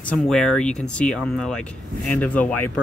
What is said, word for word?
some wear you can see on the like end of the wiper.